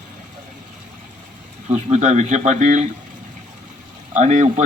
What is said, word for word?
सुस्मिता विखे पाटील आणि उप